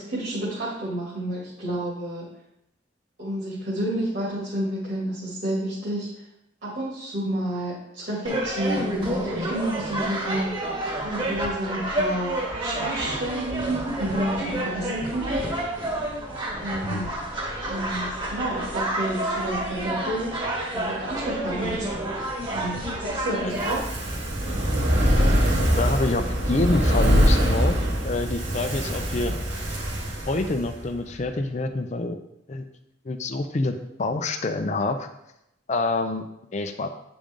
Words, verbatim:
kritische Betrachtung machen, weil ich glaube, um sich persönlich weiterzuentwickeln, ist es sehr wichtig, ab und zu mal zu reflektieren und auch Ergebnisse zu machen, wo so ein paar Schwachstellen und wo man verbessern könnte. Und, und genau, dafür ist es vielleicht sehr gut, Ansprechpartner zu haben. Und das ist das auch. Da habe ich auf jeden Fall Lust drauf. Äh, die Frage ist, ob wir heute noch damit fertig werden, weil ich so viele Baustellen habe. Ähm, nee, Spaß.